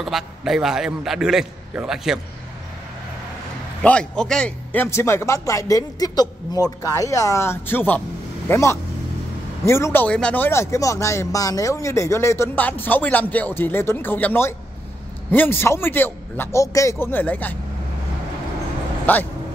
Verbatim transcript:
các bác. Đây và em đã đưa lên cho các bác xem. Rồi, ok, em xin mời các bác lại đến tiếp tục một cái uh, siêu phẩm, cái mọt. Như lúc đầu em đã nói rồi, cái mọt này mà nếu như để cho Lê Tuấn bán sáu mươi lăm triệu thì Lê Tuấn không dám nói. Nhưng sáu mươi triệu là ok, có người lấy ngay. Đây,